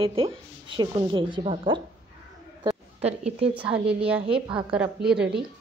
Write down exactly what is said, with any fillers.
ते शेकून घ्यायची भाकर। तर तर इथे झालेली आहे भाकर आपली रेडी।